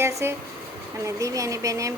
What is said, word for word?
છે અને દિવ્યાની બેન એમ